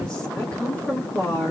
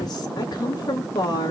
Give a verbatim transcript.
I come from far.